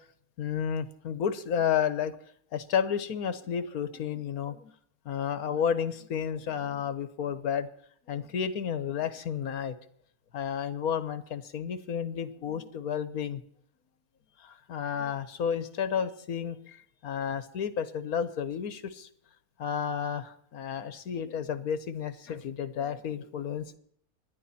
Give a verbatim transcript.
Mm, good, uh, like establishing a sleep routine, you know, uh, avoiding screens uh, before bed, and creating a relaxing night uh, environment can significantly boost well-being. Uh, so instead of seeing uh, sleep as a luxury, we should uh, uh, see it as a basic necessity that directly influences